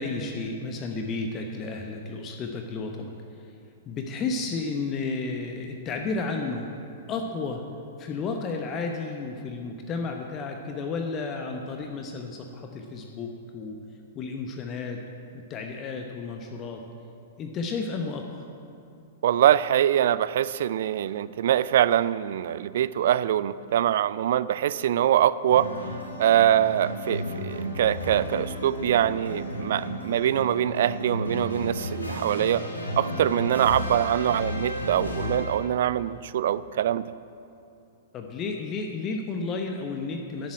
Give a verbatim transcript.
أي شيء مثلًا لبيتك، لأهلك، لأسرتك، لوطنك، بتحس إن التعبير عنه أقوى في الواقع العادي وفي المجتمع بتاعك كده والّا عن طريق مثلًا صفحات الفيسبوك و والإيموشنات والتعليقات والمنشورات، أنت شايف أنهُ أقوى؟ والله الحقيقي أنا باحس إن الانتماء فعلًا لبيتي وأهلي والمجتمع عمومًا، باحس إن هو أقوى آآ في في ك ك كأسلوب يعني ما ما بيني وما بين أهلي وما بيني وما بين الناس اللي حواليّا، أكتر من إن أنا أعبّر عنه على النت أو أونلاين أو إن أنا أعمل منشور أو الكلام ده. طب ليه ليه ليه الأونلاين أو النت مثلًا